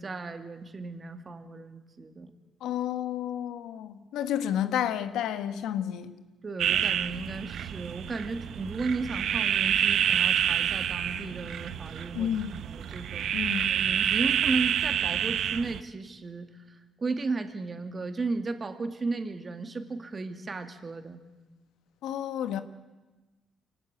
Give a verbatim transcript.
在园区里面放无人机的。哦，那就只能带带相机。对，我感觉应该是，我感觉如果你想放无人机，可能要查一下当地的法律或者什么这个嗯允许，因为他们在保护区内其实规定还挺严格，就是你在保护区内你人是不可以下车的。哦，了。